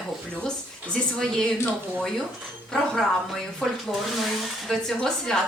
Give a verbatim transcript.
Плюс зі своєю новою програмою фольклорною до цього свята.